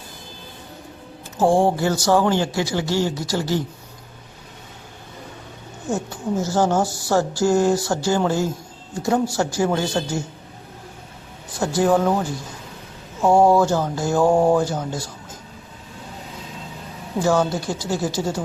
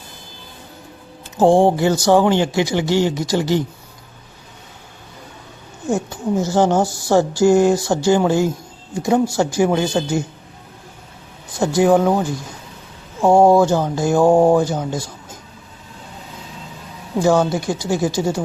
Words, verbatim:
ਉਹ ਗਿੱਲ ਸਾਹਿਬ ਹੁਣੀ ਅੱਗੇ ਚਲ ਗਈ ਅੱਗੇ ਚਲ ਗਈ ਇੱਥੋਂ ਮੇਰੇ ਹਿਸਾਬ ਨਾਲ ਸੱਜੇ ਸੱਜੇ ਮੁੜੇ ਵਿਕਰਮ ਸੱਜੇ ਮੁੜੇ ਸੱਜੇ ਸੱਜੇ ਵੱਲ ਨੂੰ ਹੋ ਜਾਈਏ। ਉਹ ਜਾਣ ਡੇ ਉਹ ਜਾਣ ਡੇ ਸਾਹਮਣੇ ਜਾਣ ਦੇ ਖਿੱਚਦੇ ਖਿੱਚਦੇ